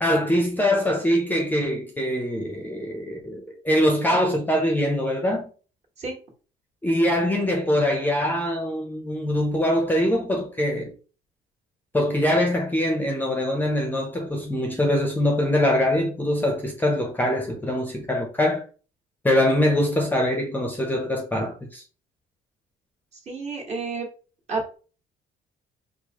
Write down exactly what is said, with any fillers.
Artistas así que, que, que en Los Cabos estás viviendo, ¿verdad? Sí. Y alguien de por allá, un, un grupo o algo, te digo porque, porque ya ves aquí en, en Obregón, en el norte, pues muchas veces uno prende la radio y puros artistas locales y pura música local, pero a mí me gusta saber y conocer de otras partes. Sí, eh, a-